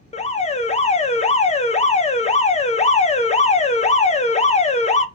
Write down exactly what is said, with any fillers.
(no speech)